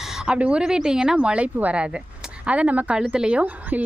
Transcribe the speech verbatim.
அப்படி உருவிட்டிங்கன்னா முளைப்பு வராது. அதை நம்ம கழுத்துலையோ இல்லை